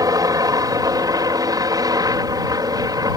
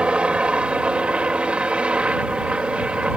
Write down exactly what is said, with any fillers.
(no speech)